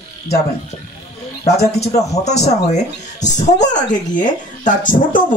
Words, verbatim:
যাবেন। রাজা কিছুটা হতাশা হয়ে সবার আগে গিয়ে তার ছোট